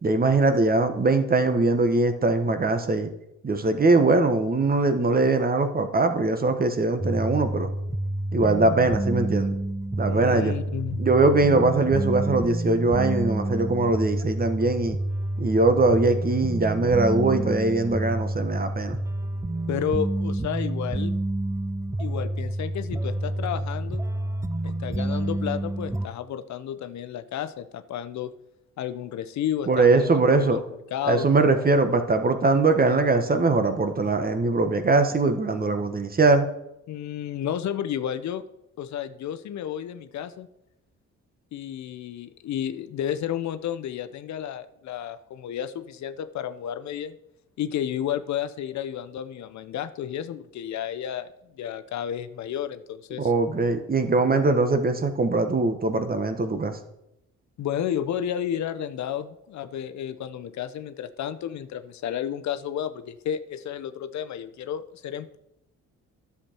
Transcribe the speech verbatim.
Ya imagínate, ya veinte años viviendo aquí en esta misma casa y yo sé que, bueno, uno no le, no le debe nada a los papás, porque ellos son los que decidieron tener a uno, pero igual da pena, ¿sí me entiendes? Da pena. Yo, Sí, yo veo que mi papá salió de su casa a los dieciocho años y mi mamá salió como a los dieciséis también y, y yo todavía aquí ya me gradúo y todavía viviendo acá, no sé, me da pena. pero, o sea, igual, igual piensa en que si tú estás trabajando, estás ganando plata, pues estás aportando también en la casa, estás pagando algún recibo, Por estás eso, pagando por algún eso, a eso supermercado. me refiero, para estar aportando acá en la casa, mejor aporto la- en mi propia casa y voy pagando la cuota inicial. Mm, no sé, porque igual yo, o sea, yo si me voy de mi casa y, y debe ser un momento donde ya tenga la, la comodidad suficiente para mudarme bien y que yo igual pueda seguir ayudando a mi mamá en gastos y eso, porque ya ella ya cada vez es mayor, entonces, Ok, ¿y en qué momento entonces piensas comprar tu, tu apartamento, tu casa? bueno, yo podría vivir arrendado a pe- eh, cuando me case, mientras tanto, mientras me sale algún caso bueno, porque es que eso es el otro tema, yo quiero ser em-